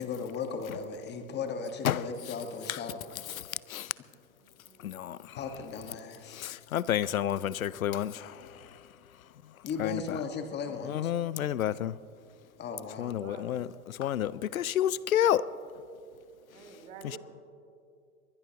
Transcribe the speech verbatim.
you go to work or whatever, and you thought about you gonna let y'all do a shout out? No. Out the dumbass. I've banged someone from Chick-fil-A once. You banged someone at Chick-fil-A once? Mm-hmm, in the bathroom. Oh, wow. It's one of the, one, it's one of the, because she was cute.